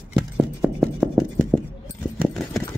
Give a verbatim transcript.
(no speech)